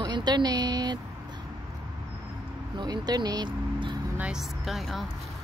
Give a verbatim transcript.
No internet. No internet. Nice sky. Oh.